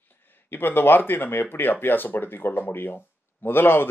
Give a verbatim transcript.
இப்போ இந்த வார்த்தையை நம்ம எப்படி அபியாசப்படுத்தி கொள்ள முடியும்? முதலாவது